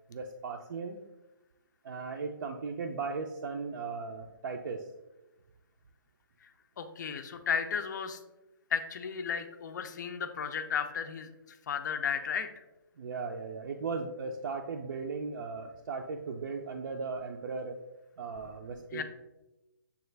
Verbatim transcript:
Vespasian, and it completed by his son uh, Titus. Okay, so Titus was actually like overseeing the project after his father died, right? Yeah, yeah, yeah. It was uh, started building, uh, started to build under the Emperor uh, Yeah, Vespasian.